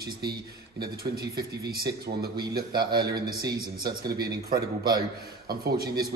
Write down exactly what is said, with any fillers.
which is the you know the twenty fifty V six one that we looked at earlier in the season. So that's going to be an incredible boat. Unfortunately, this